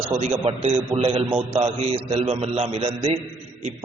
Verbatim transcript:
சோதிக்கப்பட்டு பிள்ளைகள் மௌத்தாகி செல்வம் எல்லாம் இழந்து இப்ப